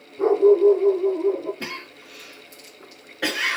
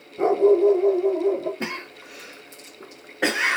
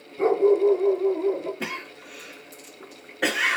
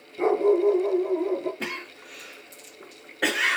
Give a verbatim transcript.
(no speech)